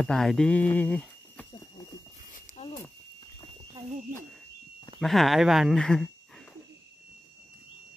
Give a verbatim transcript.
สบายดีมาหาไอวัน